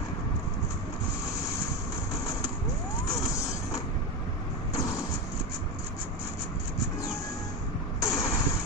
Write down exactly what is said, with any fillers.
(no speech)